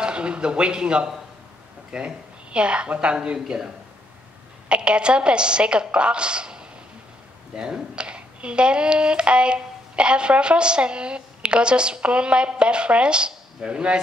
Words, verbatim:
With the waking up, okay? Yeah. What time do you get up? I get up at six o'clock. Then? Then I have breakfast and go to school with my best friends. Very nice.